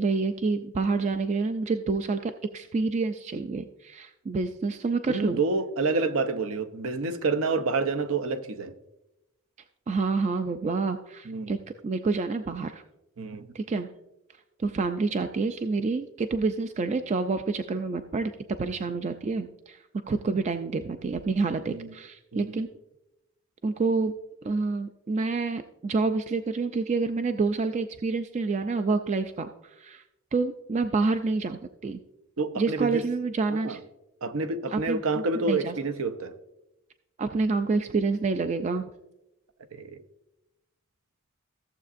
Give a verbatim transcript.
रही है कि बाहर जाने के लिए ना मुझे दो साल का एक्सपीरियंस चाहिए। बिजनेस तो मैं कर तुम लूँ। दो अलग अलग बातें बोली हो, बिजनेस करना और बाहर जाना दो अलग चीज है। हाँ हाँ बाबा। हम्म। लाइक मेरे को जाना है बाहर। हम्म। ठीक है। तो फैमिली चाहती है कि मेरी कि तू बिजनेस कर ले, जॉब वॉब के चक्कर में मत पड़, इतना परेशान हो जाती है और खुद को भी टाइम नहीं दे पाती है, अपनी हालत देख। हम्म। हम्म। लेकिन उनको अ, मैं जॉब इसलिए कर रही हूँ क्योंकि अगर मैंने दो साल का एक्सपीरियंस नहीं लिया ना वर्क लाइफ का, तो मैं बाहर नहीं जा सकती। तो जिस अपने कॉलेज बिजनेस, में मैं जाना हाँ, अपने अपने अपने काम का भी तो नहीं जा एक्सपीरियंस ही सकती। होता है। अपने काम का एक्सपीरियंस नहीं लगेगा। अरे